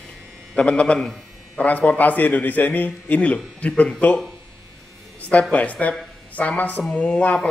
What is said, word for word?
Teman-teman, transportasi Indonesia ini ini loh dibentuk step by step sama semua